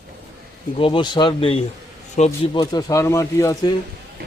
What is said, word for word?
গোবর সার নেই, সবজি পচা সার মাটি আছে।